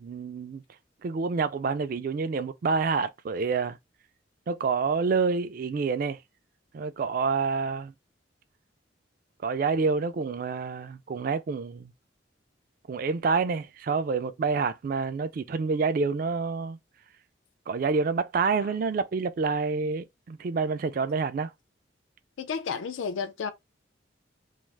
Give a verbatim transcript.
Ừm, cái gu âm nhạc của bạn là ví dụ như nếu một bài hát với à, nó có lời ý nghĩa này, rồi có à, có giai điệu nó cũng à, cũng nghe cũng cũng êm tai này, so với một bài hát mà nó chỉ thuần về giai điệu, nó có giai điệu nó bắt tai với nó lặp đi lặp lại, thì bạn bạn sẽ chọn bài hát nào? Cái chắc chắn nó sẽ cho cho